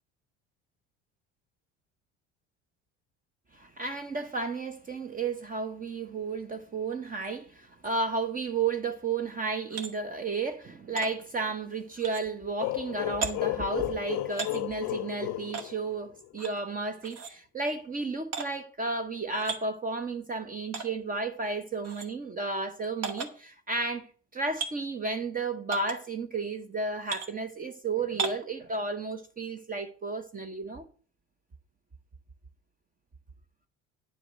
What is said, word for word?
And the funniest thing is how we hold the phone high, uh, how we hold the phone high in the air, like some ritual, walking around the house, like uh, signal, signal, please show your mercy. Like we look like uh, we are performing some ancient Wi-Fi ceremony, uh, ceremony. And trust me, when the bars increase, the happiness is so real. It almost feels like personal, you know.